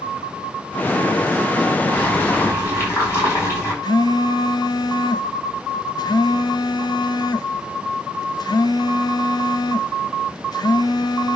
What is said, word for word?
(no speech)